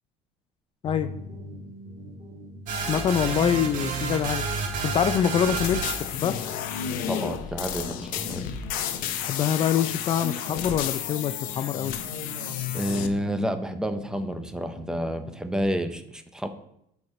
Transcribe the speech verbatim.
ايوه. مثلا والله في كذا حاجه. انت عارف المكرونه بشاميل بتحبها؟ طبعا في حد ما بيحبش. تحبها بقى الوش بتاعها متحمر ولا بتحبه مش متحمر قوي؟ إيه لا بحبها متحمر بصراحة، انت بتحبها ايه مش مش متحمر؟